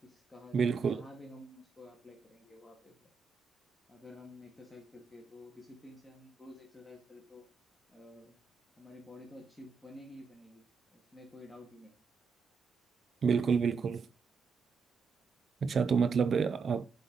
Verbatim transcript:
किस कहाँ ज बिल्कुल। जहाँ भी हम उसको अप्लाई करेंगे वहाँ पे होगा। अगर हम एक्सरसाइज़ करते हैं तो डिसिप्लिन से हम रोज़ एक्सरसाइज़ करें तो अ, हमारी बॉडी तो अच्छी बनेगी ही बनेगी, उसमें कोई डाउट ही नहीं है। बिल्कुल बिल्कुल। अच्छा, तो मतलब आप